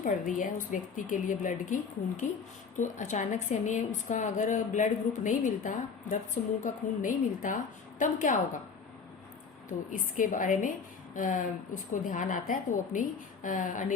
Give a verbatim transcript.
पड़ रही है उस व्यक्ति के लिए ब्लड की, खून की, तो अचानक से हमें उसका अगर ब्लड ग्रुप नहीं मिलता, रक्त समूह का खून नहीं मिलता, तब क्या होगा? तो इसके बारे में आ, उसको ध्यान आता है, तो वो अपनी